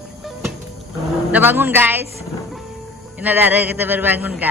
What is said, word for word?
Udah bangun guys. Ini ada kita baru bangun guys.